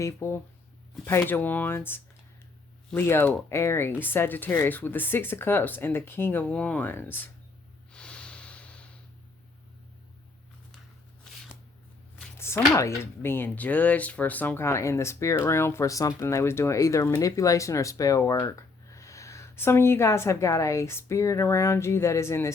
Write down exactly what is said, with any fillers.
people. Page of Wands. Leo, Aries, Sagittarius with the Six of Cups and the King of Wands. Somebody is being judged for some kind of, in the spirit realm, for something they was doing, either manipulation or spell work. Some of you guys have got a spirit around you that is in this